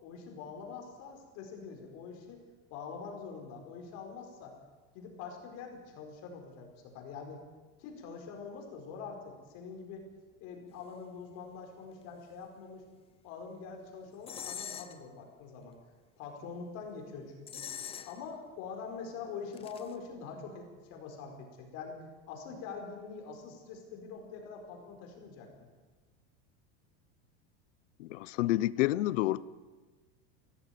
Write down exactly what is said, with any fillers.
O işi bağlamazsa strese girecek. O işi bağlamak zorunda. O işi almazsa gidip başka bir yerde çalışan olacak bu sefer. Yani ki çalışan olması da zor artık. Senin gibi e, alanında uzmanlaşmamış, yani şey yapmamış, alanın geldi çalışan olması daha zor baktığın zaman. Patronluktan geçiyor çünkü. Ama o adam mesela o işi bağlamak için daha çok çaba sarf edecek. Yani asıl gerginliği, asıl stresi de bir noktaya kadar patron taşımayacak. Aslında dediklerin de doğru.